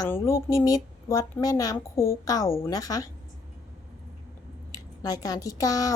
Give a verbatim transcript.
ลูกนิมิตวัดแม่น้ำคูเก่านะคะรายการที่เก้า